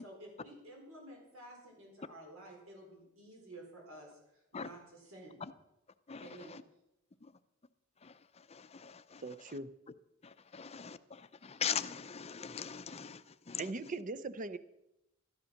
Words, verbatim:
So if we implement fasting into our life, it'll be easier for us not to sin. Amen. So true. And you can discipline